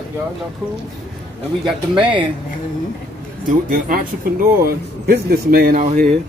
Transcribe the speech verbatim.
Y'all, y'all cool? And we got the man, mm-hmm. the, the entrepreneur, businessman out here.